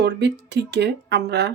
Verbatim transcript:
চর্বির থেকে আমরা